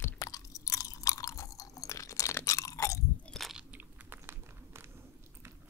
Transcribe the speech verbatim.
(no speech)